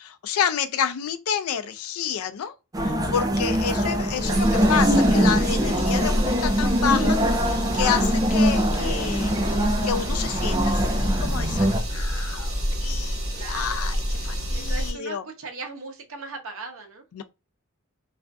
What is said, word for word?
O sea, me transmite energía, ¿no? Porque eso es eso es lo que pasa, que la energía de uno está tan baja que hace que que que uno se sienta así como desanimado, triste, ay, qué Entonces tú no fastidio. escucharías música más apagada, ¿no? No.